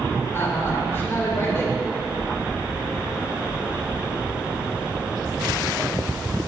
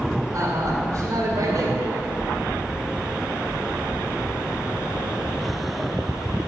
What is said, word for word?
Ah, sinabi pa hindi.